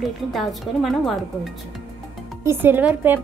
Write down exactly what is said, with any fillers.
వీటిని దాచుకొని మనం వాడుకోవచ్చు. ఈ సిల్వర్ పేపర్